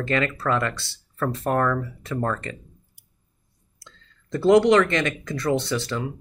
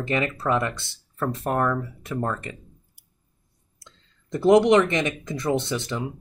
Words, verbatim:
organic products from farm to market. The Global Organic Control System